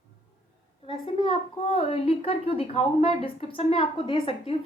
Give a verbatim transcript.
वैसे मैं आपको लिख कर क्यों दिखाऊँ? मैं डिस्क्रिप्शन में आपको दे सकती हूँ।